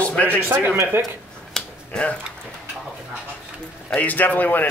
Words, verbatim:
Mythic, two Mythic. Yeah. Uh, he's definitely winning.